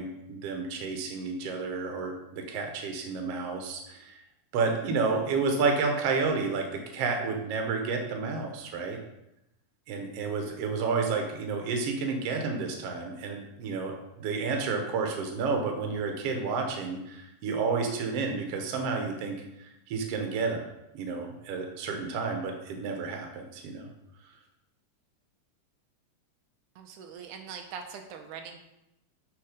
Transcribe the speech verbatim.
them chasing each other or the cat chasing the mouse. But, you know, it was like El Coyote, like the cat would never get the mouse, right? And it was it was always like, you know, is he going to get him this time? And, you know, the answer, of course, was no. But when you're a kid watching, you always tune in because somehow you think he's going to get him, you know, at a certain time, but it never happens, you know. Absolutely. And like that's like the running